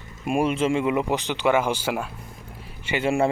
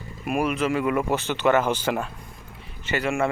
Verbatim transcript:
মূল জমিগুলো প্রস্তুত করা হচ্ছে না, সেই জন্য